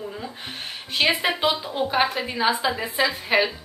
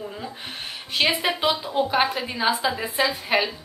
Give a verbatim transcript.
unu și este tot o carte din asta de self-help